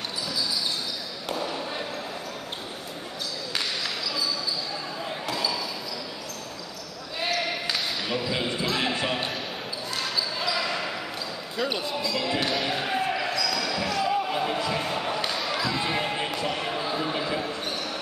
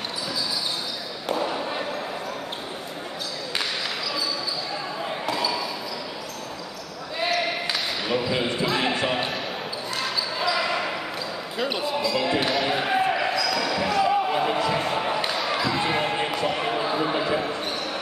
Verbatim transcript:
Lopez to the inside. Careless. Okay.